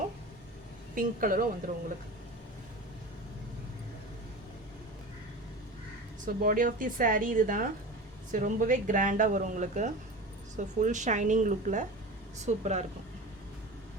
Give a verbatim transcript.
Pink கலரும் வந்துடும் உங்களுக்கு. So body of the sari இதுதான். ஸோ ரொம்பவே கிராண்டாக வரும் உங்களுக்கு. ஸோ ஃபுல் ஷைனிங் லுக்கில் சூப்பராக இருக்கும்.